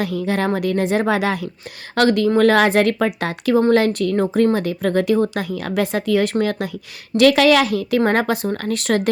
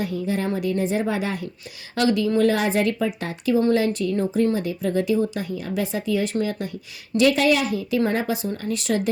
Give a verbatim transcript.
नाही, घरामध्ये नजरबाधा आहे, अगदी मुलं आजारी पडतात किंवा मुलांची नोकरीमध्ये प्रगती होत नाही, अभ्यासात यश मिळत नाही, जे काही आहे ते मनापासून आणि श्रद्धे